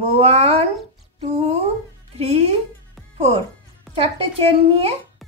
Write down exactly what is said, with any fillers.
one two three four চারটে chain নিয়ে